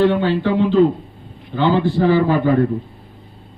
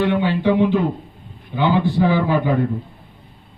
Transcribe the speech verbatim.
ఇంతకుముందు రామకృష్ణ గారు మాట్లాడారు.